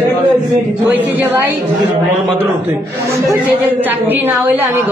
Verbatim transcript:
কইছে যে ভাই কইছে যে চাকরি না হইলে আমি